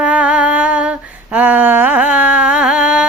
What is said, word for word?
ఆ